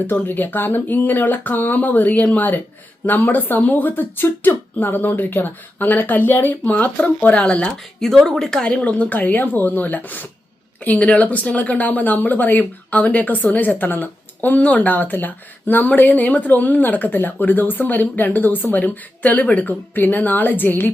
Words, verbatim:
ണ്ടിരിക്കുക. കാരണം ഇങ്ങനെയുള്ള കാമവെറിയന്മാര് നമ്മുടെ സമൂഹത്ത് ചുറ്റും നടന്നുകൊണ്ടിരിക്കുകയാണ്. അങ്ങനെ കല്യാണി മാത്രം ഒരാളല്ല, ഇതോടുകൂടി കാര്യങ്ങളൊന്നും കഴിയാൻ പോകുന്നുമില്ല. ഇങ്ങനെയുള്ള പ്രശ്നങ്ങളൊക്കെ ഉണ്ടാകുമ്പോൾ നമ്മൾ പറയും അവന്റെയൊക്കെ സുന ചെത്തണമെന്ന്. ഒന്നും ഉണ്ടാവത്തില്ല. നമ്മുടെ ഈ നിയമത്തിൽ ഒന്നും നടക്കത്തില്ല. ഒരു ദിവസം വരും, രണ്ടു ദിവസം വരും, തെളിവെടുക്കും, പിന്നെ നാളെ ജയിലിൽ